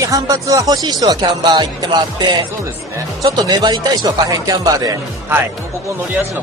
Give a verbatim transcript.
反発は欲しい人はキャンバー行ってもらって、そうですね、ちょっと粘りたい人は可変キャンバーで、はい、ここ乗り味の